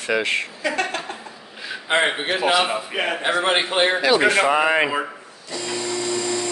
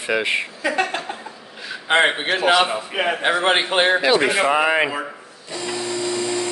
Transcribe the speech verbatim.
Fish. Alright, we're good enough? enough? Yeah. Everybody clear? It'll be fine.